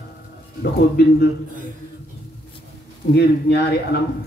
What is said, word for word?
da ko bind ngir ñaari anam